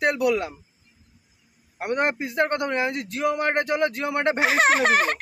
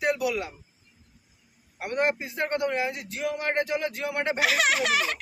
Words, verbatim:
তেল ভরলাম। আমি তোমাকে পিৎজার কথা বলি, আমি জিও মার্টে চলো, জিও মার্টে ভ্যানিশ করে দিবো।